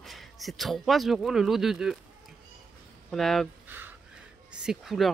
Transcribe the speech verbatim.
C'est trois euros le lot de deux. On a ces couleurs.